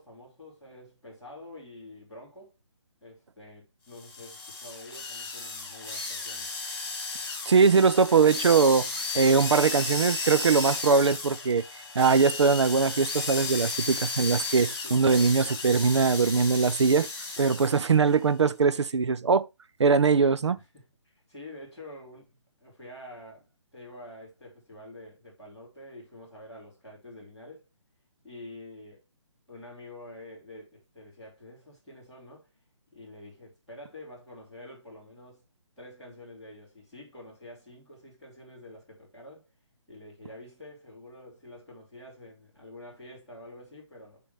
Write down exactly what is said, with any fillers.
famosos es Pesado y Bronco. Este, no sé si has escuchado de ellos, también tienen muy buenas canciones. Sí, sí los topo. De hecho, eh, un par de canciones. Creo que lo más probable es porque ah, ya estoy en alguna fiesta, sabes, de las típicas en las que uno de niño se termina durmiendo en las sillas, pero pues al final de cuentas creces y dices, oh, eran ellos, ¿no? Sí, de hecho, fui a, te digo, a este festival de, de Pal Norte y fuimos a ver a los Cadetes de Linares y un amigo eh, de, este, decía, pues esos quiénes son, ¿no? Y le dije, espérate, vas a conocer por lo menos tres canciones de ellos. Y sí, conocía cinco o seis canciones de las que tocaron. Y le dije, ¿ya viste? Seguro sí las conocías en alguna fiesta o algo así, pero